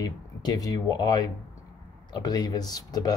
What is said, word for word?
give you what I, I believe is the best